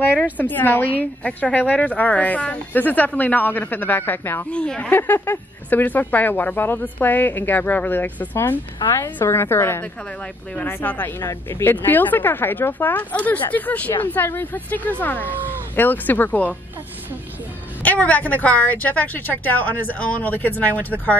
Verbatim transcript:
Highlighters, some yeah. smelly extra highlighters. All right, this is definitely not all gonna fit in the backpack now. Yeah. So we just walked by a water bottle display, and Gabrielle really likes this one. I so we're gonna throw it in. The color light blue, and I thought that you know it'd be. It nice feels like a hydro flask. Oh, there's That's, sticker sheet yeah. inside where you put stickers on it. It looks super cool. That's so cute. And we're back in the car. Jeff actually checked out on his own while the kids and I went to the car.